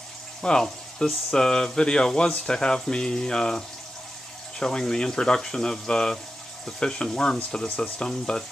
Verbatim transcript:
Well, this uh, video was to have me uh, showing the introduction of uh, the fish and worms to the system, but